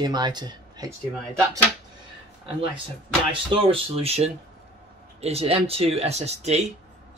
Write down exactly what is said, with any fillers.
D M I to H D M I adapter, and like I said, my storage solution is an M two S S D,